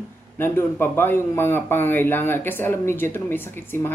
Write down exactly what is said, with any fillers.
nandoon pa ba yung mga pangangailangan? Kasi alam ni Jethro may sakit si Mahal.